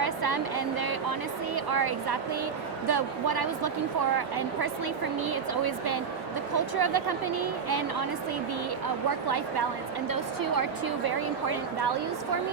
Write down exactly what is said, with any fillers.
R S M, and they honestly are exactly the what I was looking for. And personally for me, it's always been the culture of the company and honestly the uh, work-life balance. And those two are two very important values for me.